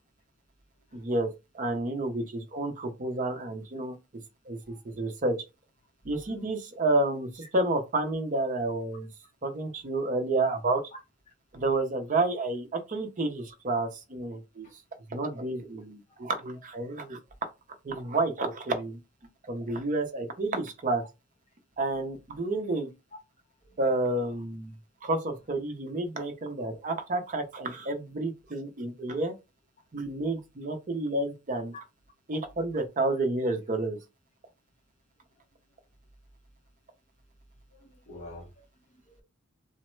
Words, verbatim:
Yes, and you know, with his own proposal and you know his his, his his research. You see this um, system of farming that I was talking to you earlier about. There was a guy I actually paid his class. You know, he's, he's not based in this thing. I think he's, he's white actually from the U S. I paid his class, and during the um, course of study, he made mention that after tax and everything in a year, he makes nothing less than eight hundred thousand U S dollars. Wow.